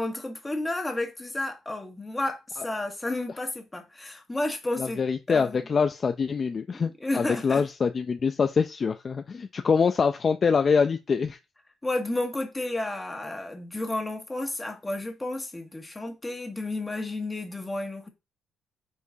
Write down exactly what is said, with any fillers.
Entrepreneur avec tout ça, oh, moi, Ah, ça, ça ne me passait pas. Moi, je La pensais, vérité, euh, avec l'âge, ça diminue. Avec l'âge, ça diminue, ça c'est sûr. Tu commences à affronter la réalité. moi, de mon côté, à- durant l'enfance, à quoi je pense, c'est de chanter, de m'imaginer devant une